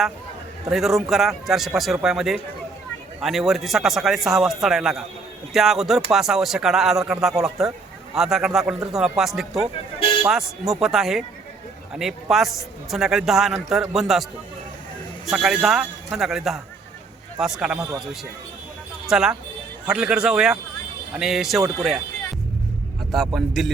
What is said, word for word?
तर इथं रूम करा चारशे पाचशे रुपयामध्ये आणि वरती सकाळ सकाळी सहा वाजता चढायला लागा. त्या अगोदर पास अवश्य काढा, आधार कार्ड दाखवावं लागतं. आधार कार्ड दाखवल्यानंतर तुम्हाला पास निघतो. पास मोफत आहे आणि पास संध्याकाळी दहा नंतर बंद असतो. सकाळी दहा संध्याकाळी दहा पास काढा, महत्त्वाचा विषय. चला हॉटेलकडे जाऊया आणि शेवट करूया. आता आपण दिल्ली